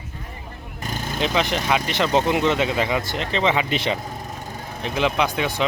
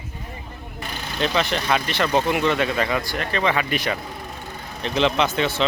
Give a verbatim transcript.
এর পাশে হাড্ডিসার বকনগুলো দেখে দেখা যাচ্ছে, একেবারে হাড্ডিসার। এগুলো পাঁচ থেকে ছয়